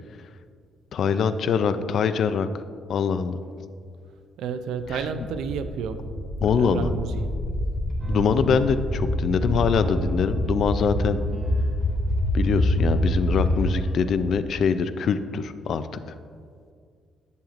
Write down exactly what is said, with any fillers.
Taylandca rak, Tayca rak. Allah Allah. Evet, evet. Taylandlılar iyi yapıyor. Allah Allah. Rock müziği. Duman'ı ben de çok dinledim. Hala da dinlerim. Duman zaten biliyorsun ya, bizim rock müzik dedin mi şeydir, külttür artık.